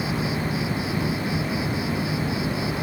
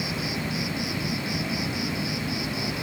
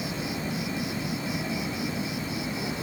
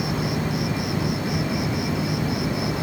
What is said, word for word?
(no speech)